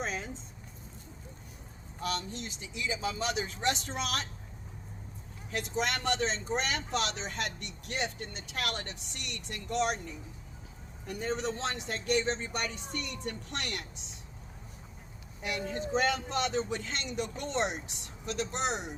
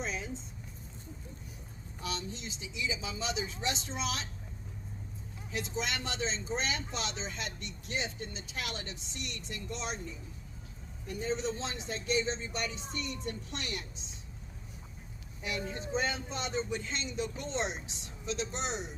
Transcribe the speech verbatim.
friends. Um, he used to eat at my mother's restaurant. His grandmother and grandfather had the gift and the talent of seeds and gardening. And they were the ones that gave everybody seeds and plants. And his grandfather would hang the gourds for the birds.